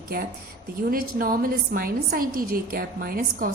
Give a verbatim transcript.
cap. The unit normal is minus sin t j cap minus cos